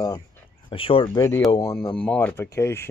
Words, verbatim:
Uh, a short video on the modification